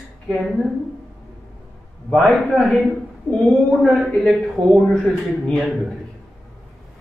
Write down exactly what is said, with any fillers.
Scannen weiterhin ohne elektronisches Signieren möglich.